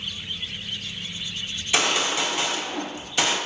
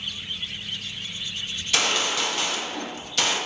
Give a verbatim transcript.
(no speech)